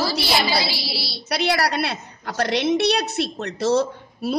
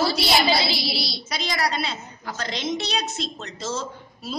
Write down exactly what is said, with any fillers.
நூத்தி எண்பது டிகிரி. சரியாடா கண்ணு? அப்ப ரெண்டு எக்ஸ் ஈக்குவல் டு